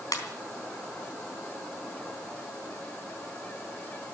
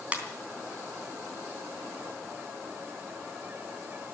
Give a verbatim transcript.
(no speech)